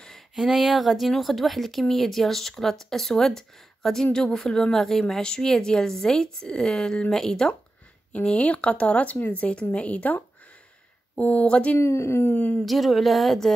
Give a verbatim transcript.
هنايا غادي ناخذ واحد الكميه ديال الشوكولات اسود، غادي ندوبو في البماغي مع شويه ديال الزيت المائده، يعني هي القطرات من زيت المائده، وغادي نديرو على هذا